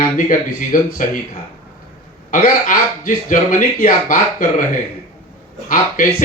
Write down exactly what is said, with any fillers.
गांधी का डिसीजन सही था। अगर आप जिस जर्मनी की आप बात कर रहे हैं, आप कैसे